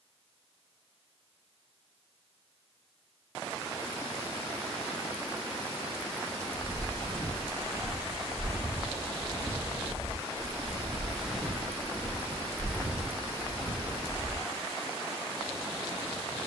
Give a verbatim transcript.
(no speech)